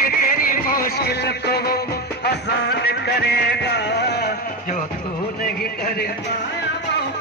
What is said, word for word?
तेरी मुश्किल को आसान करेगा जो तू नहीं कर पाया।